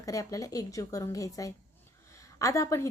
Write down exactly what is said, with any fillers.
प्रकारे आपल्याला एकजीव करून घ्यायचा आहे. आता आपण